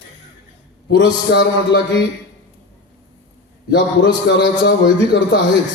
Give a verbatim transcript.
पुरस्कार म्हटला की या पुरस्काराचा वैधिक अर्थ आहेच,